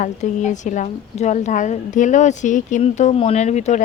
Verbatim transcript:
ঢালতে গিয়েছিলাম, জল ঢাল ঢেলেওছি, কিন্তু মনের ভিতরে